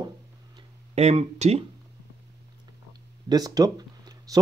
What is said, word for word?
empty desktop. So